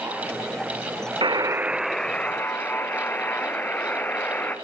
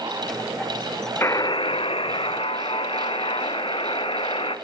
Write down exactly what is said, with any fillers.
(no speech)